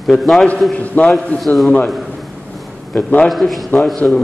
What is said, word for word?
петнайсети, шестнайсети, седемнайсети. петнайсети, шестнайсети, седемнайсети.